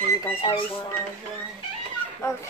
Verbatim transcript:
You guys are slime. Okay.